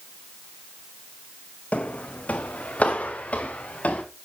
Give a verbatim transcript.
(no speech)